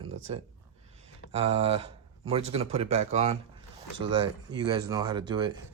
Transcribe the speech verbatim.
And that's it. Uh, we're just gonna put it back on so that you guys know how to do it.